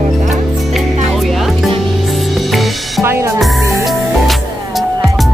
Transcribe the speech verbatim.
Oh yeah? Vietnamese. Vietnamese.